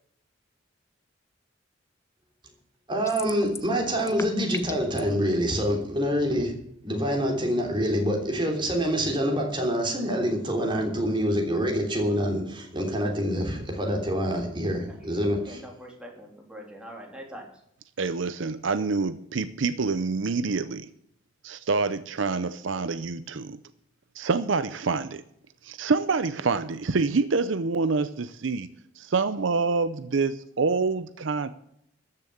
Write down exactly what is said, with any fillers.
Um, my time was a digital time really, so you know really the vinyl thing not really. But if you send me a message on the back channel, I'll send you a link to one or two music, the reggae tune and them kind of things if, if that you wanna hear. You see me? Enough respect, man, Virgin. All right, night times. Hey, listen, I knew pe- people immediately started trying to find a YouTube. Somebody find it. Somebody find it. See, he doesn't want us to see some of this old content.